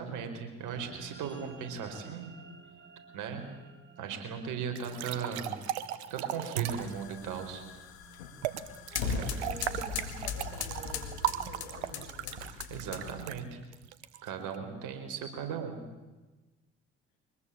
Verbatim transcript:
Exatamente. Eu acho que se todo mundo pensar assim, né? Acho que não teria tanta, tanto conflito no mundo e tal. Exatamente. Cada um tem o seu cada um.